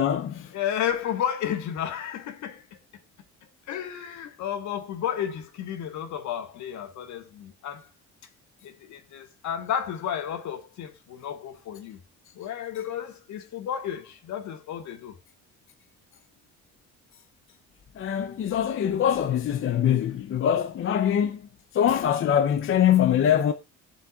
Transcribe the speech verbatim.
Uh, football age now. um, uh, football age is killing a lot of our players, honestly, and it, it is, and that is why a lot of teams will not go for you. Well, because it's football age. That is all they do. Um, it's also it's because of the system, basically. Because imagine someone that should have been training from eleven